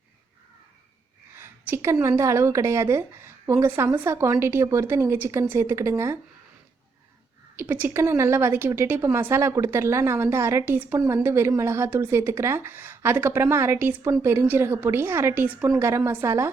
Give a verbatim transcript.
Chicken வந்து அளவு கிடையாது, உங்கள் சமோசா குவான்டிட்டியை பொறுத்து நீங்கள் சிக்கன் சேர்த்துக்கிடுங்க. இப்போ சிக்கனை நல்லா வதக்கி விட்டுட்டு இப்போ மசாலா கொடுத்துடலாம். நான் வந்து அரை டீஸ்பூன் வந்து வெறும் மிளகாத்தூள் சேர்த்துக்கிறேன். அதுக்கப்புறமா அரை டீஸ்பூன் பெருஞ்சீரக பொடி, அரை டீஸ்பூன் கரம் மசாலா,